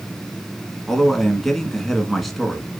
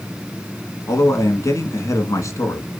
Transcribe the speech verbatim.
Although I am getting ahead of my story,